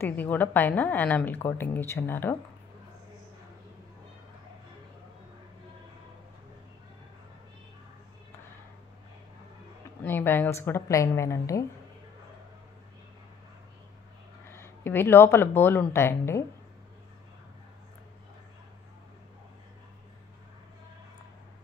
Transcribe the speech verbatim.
ఇది కూడా పైన ఎనామిల్ కోటింగ్ ఇచ్చున్నారు. ఈ బ్యాంగిల్స్ కూడా ప్లెయిన్ వేనండి. ఇవి లోపల బోల్ ఉంటాయండి.